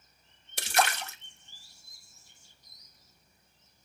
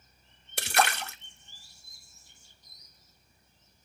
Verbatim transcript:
(no speech)